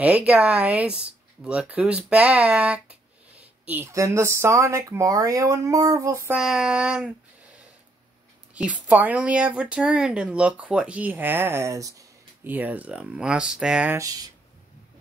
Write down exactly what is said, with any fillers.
Hey guys, look who's back. Ethan the Sonic, Mario, and Marvel fan. He finally have returned, and look what he has. He has a mustache.